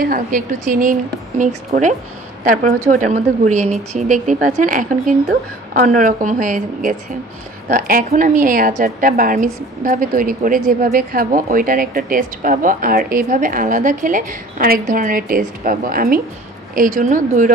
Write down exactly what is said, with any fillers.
হালকা একটু চিনি মিক্স করে তারপর হচ্ছে ওটার মধ্যে গুঁড়িয়ে নিচ্ছি। দেখতেই পাচ্ছেন এখন কিন্তু অন্যরকম হয়ে গেছে। তো এখন আমি এই আচারটা বার্মিজভাবে তৈরি করে যেভাবে খাবো ওইটার একটা টেস্ট পাবো, আর এইভাবে আলাদা খেলে আরেক ধরনের টেস্ট পাবো। আমি এই জন্য দুই